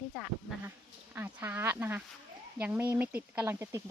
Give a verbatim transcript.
ที่จะนะคะอ่าช้านะคะยังไม่ไม่ติดกำลังจะติด